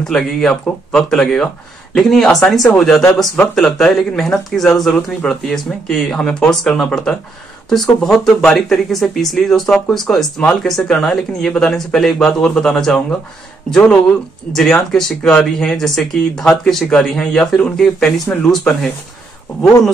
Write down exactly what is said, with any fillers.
लगेगी, आपको वक्त लगेगा, लेकिन ये आसानी से हो जाता है, बस वक्त लगता है, लेकिन मेहनत की ज्यादा जरूरत नहीं पड़ती है इसमें कि हमें फोर्स करना पड़ता है। तो इसको बहुत बारीक तरीके से पीस लीजिए दोस्तों। आपको इसका इस्तेमाल कैसे करना है, लेकिन ये बताने से पहले एक बात और बताना चाहूंगा। जो लोग जरियान के शिकारी हैं, जैसे कि धात के शिकारी हैं, या फिर उनके पेनिस में लूजपन है, वो